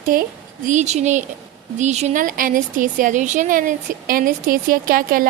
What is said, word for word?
थे regional anaesthesia. Regional anaesthesia क्या कहलाता